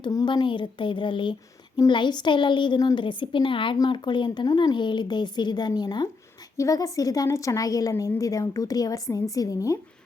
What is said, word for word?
ತುಂಬಾ ಇರುತ್ತೆ ಇದರಲ್ಲಿ. ನಿಮ್ಮ ಲೈಫ್ ಸ್ಟೈಲಲ್ಲಿ ಇದನ್ನೊಂದು ರೆಸಿಪಿನ ಆ್ಯಡ್ ಮಾಡ್ಕೊಳ್ಳಿ ಅಂತಲೂ ನಾನು ಹೇಳಿದ್ದೆ ಈ ಸಿರಿಧಾನ್ಯನ. ಇವಾಗ ಸಿರಿಧಾನ್ಯ ಚೆನ್ನಾಗೆಲ್ಲ ನೆಂದಿದೆ, ಒಂದು ಟೂ ತ್ರೀ ಅವರ್ಸ್ ನೆನೆಸಿದ್ದೀನಿ.